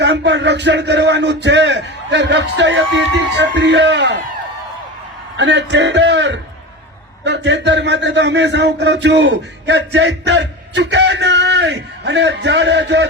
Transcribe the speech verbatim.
કામ પણ રક્ષણ કરવાનું છે તે રક્ષયતી ક્ષત્રિય અને ચેતર તો ચેતર માટે તો હંમેશા હું કહું છું કે ચેતર ચૂકે નહીં અને જ્યારે જો